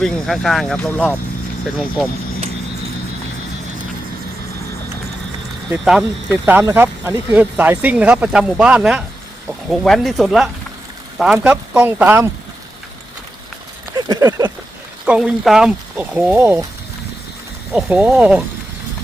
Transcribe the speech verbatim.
วิ่งข้างๆครับรอบๆเป็นวงกลมติดตามติดตามนะครับอันนี้คือสายซิ่งนะครับประจำหมู่บ้านนะโอ้โหแว้นที่สุดละตามครับกล้องตาม กล้องวิ่งตามโอ้โหโอ้โห